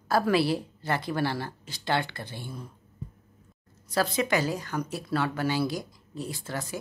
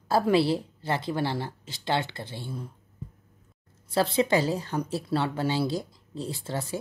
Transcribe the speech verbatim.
अब मैं ये राखी बनाना स्टार्ट कर रही हूँ। सबसे पहले हम एक नॉट बनाएंगे। ये इस तरह से